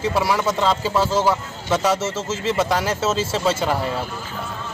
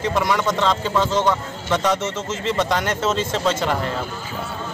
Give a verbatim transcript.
प्रमाण पत्र आपके पास होगा, बता दो तो कुछ भी बताने से और इससे बच रहा है अब।